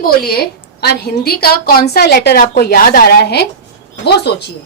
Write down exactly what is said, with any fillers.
बोलिए और हिंदी का कौन सा लेटर आपको याद आ रहा है वो सोचिए।